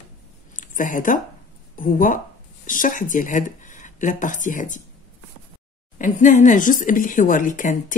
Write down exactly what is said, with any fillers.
فهذا هو الشرح ديال هاد لا بارتي هادي. عندنا هنا جزء بالحوار اللي كان